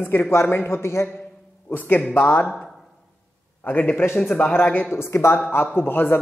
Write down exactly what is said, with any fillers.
की रिक्वायरमेंट होती है। उसके बाद अगर डिप्रेशन से बाहर आ गए तो उसके बाद आपको बहुत ज्यादा